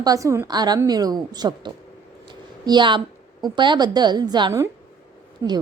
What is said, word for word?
पासून आराम मिळवू शकतो. या उपायाबद्दल जाणून घेऊ.